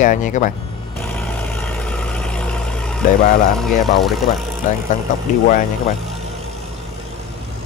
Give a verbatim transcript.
ga nha các bạn. Đề ba là anh ghe bầu đây các bạn, đang tăng tốc đi qua nha các bạn.